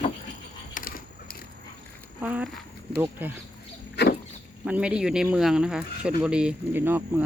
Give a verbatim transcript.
พาดดกแท้มันไม่ได้อยู่ในเมืองนะคะชลบุรีมันอยู่นอกเมือง